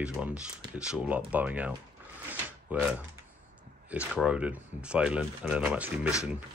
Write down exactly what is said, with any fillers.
These ones, it's sort of like bowing out, where it's corroded and failing, and then I'm actually missing